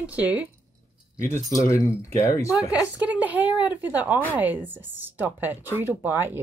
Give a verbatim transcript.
Thank you. You just blew in Gary's Look, face. Look, it's getting the hair out of the eyes. Stop it. Jude will bite you.